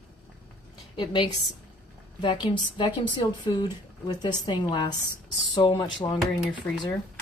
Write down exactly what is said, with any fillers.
It makes vacuum, vacuum sealed food with this thing last so much longer in your freezer.